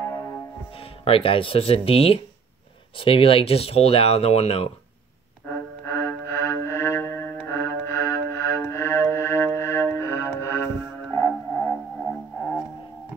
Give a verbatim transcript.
Alright guys, so it's a D. So maybe like just hold down the one note.